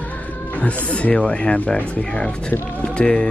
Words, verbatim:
Let's see what handbags we have today.